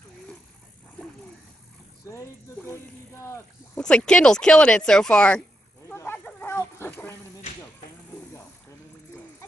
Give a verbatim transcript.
Save the baby ducks. Looks like Kendall's killing it so far. There you go. That doesn't help. Cram in a minute to go. Cram in a minute to go. Cram in a minute to go.